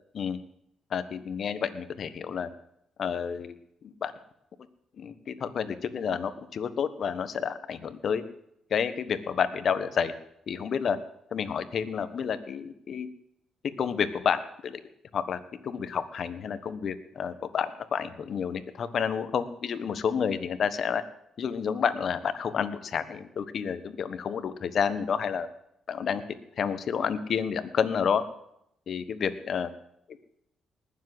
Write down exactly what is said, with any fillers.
Ừm, à, thì mình nghe như vậy thì mình có thể hiểu là, ờ, bạn cũng ừm, cái thói quen từ trước đến giờ nó cũng chưa có tốt và nó sẽ đã ảnh hưởng tới cái cái việc mà bạn bị đau dạ dày. Thì không biết là cho mình hỏi thêm là không biết là cái cái cái công việc của bạn, với lại hoặc là cái công việc học hành hay là công việc, ờ, của bạn nó có ảnh hưởng nhiều đến cái thói quen ăn uống không? Ví dụ như một số người thì người ta sẽ là ví dụ như giống bạn là bạn không ăn buổi sáng thì đôi khi là, giống kiểu, mình không có đủ thời gian gì đó, hay là bạn đang t theo một chế độ ăn kiêng để giảm cân nào đó, thì cái việc, ờ